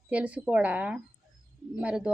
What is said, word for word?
తెలుసు కూడా మరి